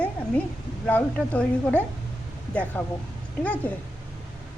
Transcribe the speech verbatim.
আমি ব্লাউজটা তৈরি করে দেখাবো, ঠিক আছে।